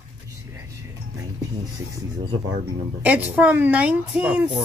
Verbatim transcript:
You see that shit? nineteen sixties. Those are Barbie number four. It's from nineteen